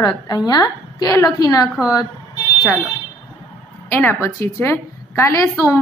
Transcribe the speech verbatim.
अहींया के लखी नाखत। चालो एना पछी छे काले सोम